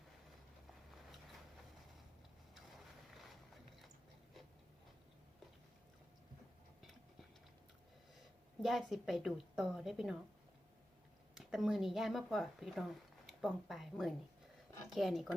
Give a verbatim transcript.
ย่าสิไปดูต่อได้พี่น้องแต่มือนี่ย่ามาพอพี่น้องปองปลายมือนี่แค่นี้ก็